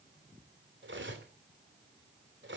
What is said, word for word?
(no speech)